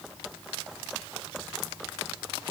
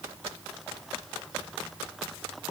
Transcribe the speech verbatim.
(no speech)